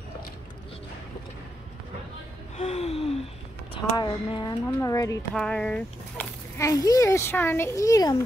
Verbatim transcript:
Tired, man. I'm already tired. And he is trying to eat them